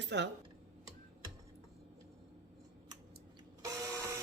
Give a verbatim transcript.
있어요.